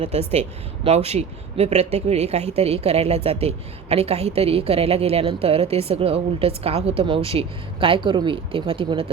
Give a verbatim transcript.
म्हणत असते, मावशी मी प्रत्येक वेळी काहीतरी करायला जाते आणि काहीतरी करायला गेल्यानंतर ते सगळं उलटच का होतं मावशी, काय करू मी? तेव्हा ती म्हणत